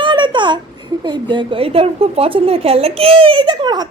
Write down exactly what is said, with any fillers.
আরে তা এই দেখো, এটা খুব পছন্দের খেলনা। কি এই দেখো হাত